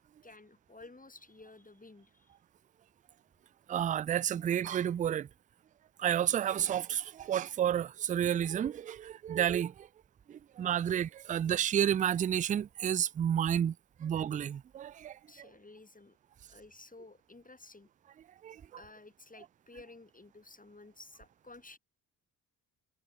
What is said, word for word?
can almost hear the wind. Ah, that's a great way to put it. I also have a soft spot for surrealism. Dali, Margaret, uh, the sheer imagination is mind boggling. Surrealism is so interesting. Uh, it's like peering into someone's subconscious.